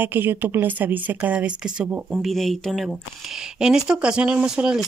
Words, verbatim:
que YouTube les avise cada vez que subo un videito nuevo. En esta ocasión, hermosuras, les